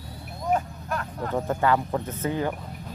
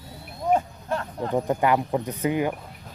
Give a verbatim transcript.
เราจะตามคนจะซื้อแล้ว